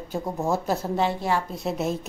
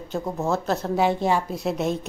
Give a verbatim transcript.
बच्चों को बहुत पसंद आएगी। आप इसे दही